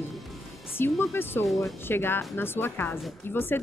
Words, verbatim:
Se uma pessoa chegar na sua casa e você